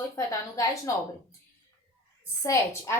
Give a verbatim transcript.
oito vai estar no gás nove. sete.